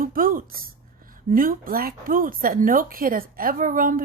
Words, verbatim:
New boots. New black boots that no kid has ever run before.